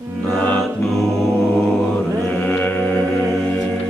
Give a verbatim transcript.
над